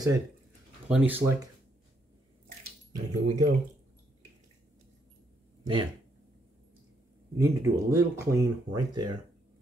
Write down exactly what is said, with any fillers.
I said, plenty slick. And here we go. Man, you need to do a little clean right there.